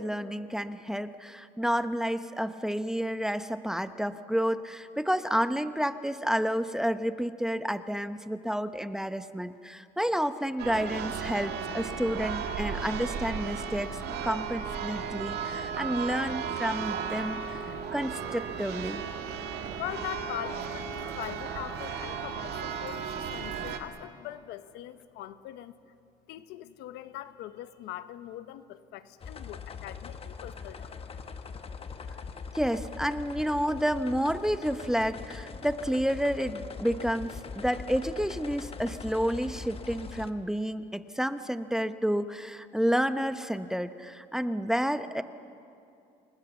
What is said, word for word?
Learning can help normalize a failure as a part of growth because online practice allows a repeated attempts without embarrassment, while offline guidance helps a student uh, understand mistakes competently and learn from them constructively. While that balance between private effort and public support is essential as it builds resilience, confidence, teaching students that progress matters more than perfection in both academic and personal development. Yes, and you know, the more we reflect, the clearer it becomes that education is uh, slowly shifting from being exam centered to learner centered, and where